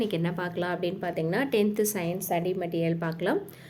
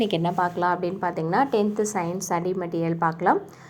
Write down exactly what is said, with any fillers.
இன்றைக்கி என்ன பார்க்கலாம் அப்படின்னு பார்த்தீங்கன்னா டென்த்து சயின்ஸ் ஸ்டடி மெட்டீரியல் பார்க்கலாம்.